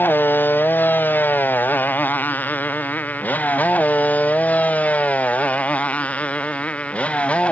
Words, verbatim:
(no speech)